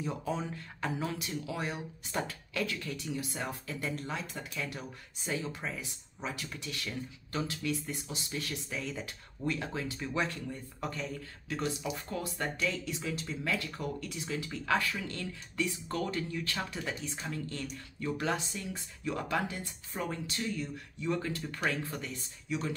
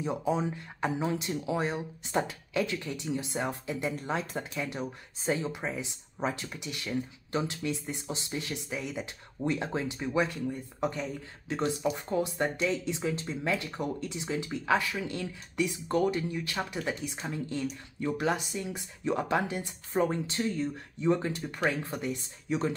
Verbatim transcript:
your own anointing oil, start educating yourself, and then light that candle, say your prayers, write your petition. Don't miss this auspicious day that we are going to be working with, okay? Because of course that day is going to be magical. It is going to be ushering in this golden new chapter that is coming in. Your blessings, your abundance flowing to you. You are going to be praying for this. You're going to